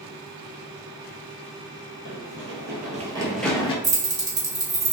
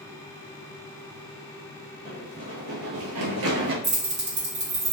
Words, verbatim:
(no speech)